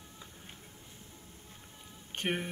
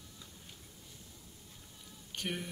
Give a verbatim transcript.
que